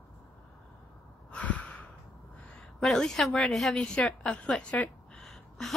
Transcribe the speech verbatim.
But at least I'm wearing a heavy shirt, a sweatshirt.